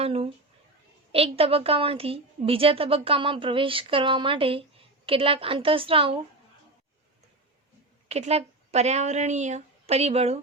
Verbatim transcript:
એક તબક્કામાંથી બીજા તબક્કામાં પ્રવેશ કરવા માટે કેટલાક અંતઃસ્રાવો, કેટલાક પર્યાવરણીય પરિબળો